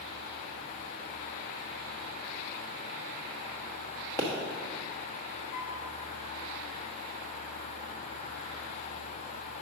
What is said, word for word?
(no speech)